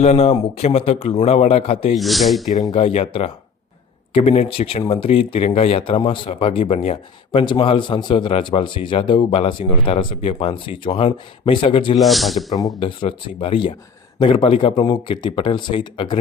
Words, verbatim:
જિલ્લાના મુખ્ય મથક લુણાવાડા ખાતે યોજાઈ તિરંગા યાત્રા. કેબિનેટ શિક્ષણ મંત્રી તિરંગા યાત્રામાં સહભાગી બન્યા. પંચમહાલ સાંસદ રાજપાલસિંહ જાદવ, બાલાસિનોર ધારાસભ્ય પાનસિંહ ચૌહાણ, મહીસાગર જિલ્લા ભાજપ પ્રમુખ દશરથસિંહ બારૈયા, નગરપાલિકા પ્રમુખ કીર્તિ પટેલ સહિત અગ્રણી